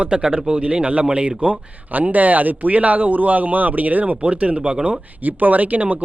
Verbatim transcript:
மொத்த கடற்பகுதியிலே நல்ல மழை இருக்கும். அந்த அது புயலாக உருவாகுமா அப்படிங்கிறது நம்ம பொறுத்து இருந்து பார்க்கணும். இப்போ வரைக்கும் நமக்கு